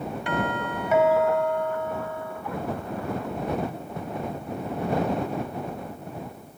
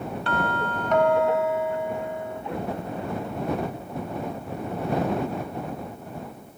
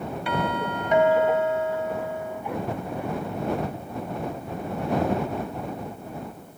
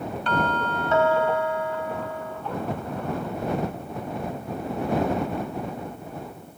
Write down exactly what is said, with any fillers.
(no speech)